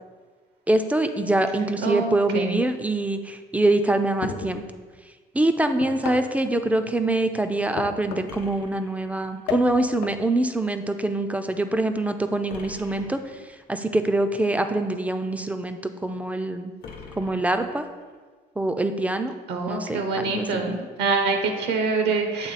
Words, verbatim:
esto y ya inclusive puedo Ok. vivir y, y dedicarme a más tiempo. Y también, sabes que yo creo que me dedicaría a aprender como una nueva, un nuevo instrumento, un instrumento que nunca, o sea, yo por ejemplo no toco ningún instrumento, así que creo que aprendería un instrumento como el, como el arpa o el piano, no Oh, qué sé, algo bonito. así. Ay, qué chévere.